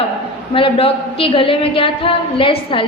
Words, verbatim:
मतलब डॉग के गले में क्या था, लेस था,